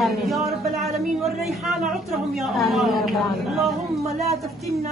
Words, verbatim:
يا رب العالمين، والريحان عطرهم يا الله. اللهم لا تفتنا